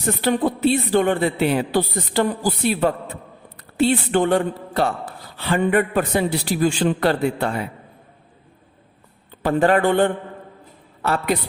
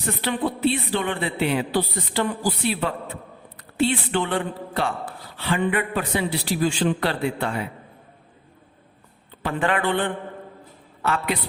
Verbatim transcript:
System को तीस dollar देते हैं तो सिस्टम उसी वक्त तीस डॉलर का हंड्रेड परसेंट डिस्ट्रीब्यूशन कर देता है। पंद्रह डॉलर आपके